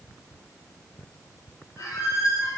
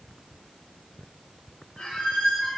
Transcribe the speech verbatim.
(no speech)